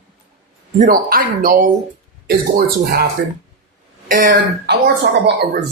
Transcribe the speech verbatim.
you know, I know is going to happen. And I want to talk about a result.